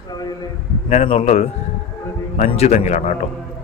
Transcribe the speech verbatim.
ഞാനിന്നുള്ളത് അഞ്ചുതെങ്ങിലാണ് കേട്ടോ.